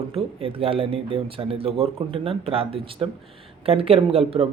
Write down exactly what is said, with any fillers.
ఉంటూ ఎదగాలని దేవుని సన్నిధిలో కోరుకుంటున్నాను, ప్రార్థించడం. కనికరం గల ప్రభు